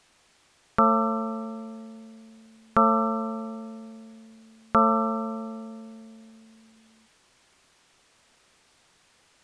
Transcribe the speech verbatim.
(no speech)